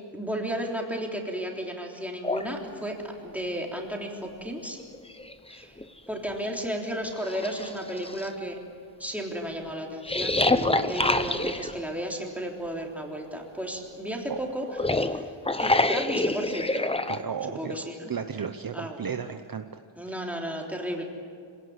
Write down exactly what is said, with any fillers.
volví a ver una peli que creía que ya no decía ninguna, fue de Anthony Hopkins, porque a mí El silencio de los corderos es una película que siempre me ha llamado la atención, y las veces que la vea siempre le puedo dar una vuelta. Pues vi hace poco, ¿la has visto, por cierto? Claro, supongo que sí, ¿no? La trilogía completa, ah, me encanta. No, no, no, terrible.